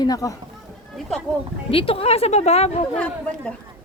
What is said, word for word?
Nako. Dito ako. Dito ka sa baba. Dito nga ako banda.